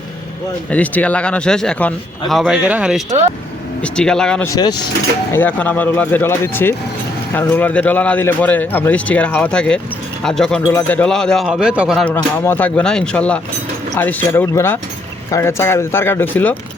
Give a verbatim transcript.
Sticker লাগানো শেষ, এখন হাওয়া বাইকেরা খালি স্টিকার লাগানো শেষ। এই এখন আমরা রোলার দিয়ে ডলা দিচ্ছি, কারণ রোলার দিয়ে ডলা না দিলে পরে আপনার স্টিকার হাওয়া থাকে, আর যখন রোলার দিয়ে ডলা দেওয়া হবে তখন আর কোনো হাওয়া মাওয়া থাকবে না ইনশাল্লাহ, আর স্টিকারটা উঠবে না, কারণ এটা চাকার ভিতরে তার কাটা ঢুকছিল।